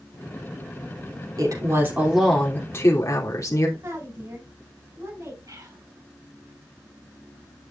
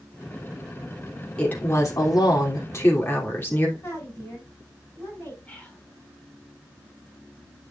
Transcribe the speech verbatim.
It was a long two hours near.